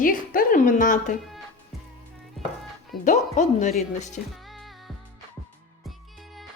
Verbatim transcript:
їх переминати до однорідності.